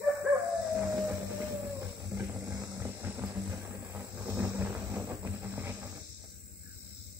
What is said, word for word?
(no speech)